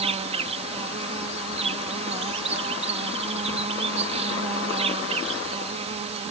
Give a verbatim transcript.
(no speech)